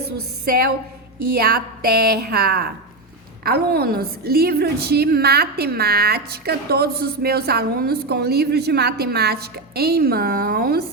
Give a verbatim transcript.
o céu e a terra. Alunos, livro de matemática, todos os meus alunos com livro de matemática em mãos.